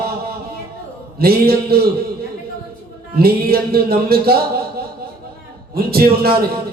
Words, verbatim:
నీ యందు నీ యందు నమ్మిక ఉంచి ఉన్నాను.